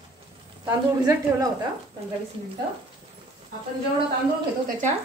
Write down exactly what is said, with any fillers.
तांदूळ भिजत ठेवला होता पंधरा वीस मिनिटं. आपण जेवढा तांदूळ घेतो त्याच्या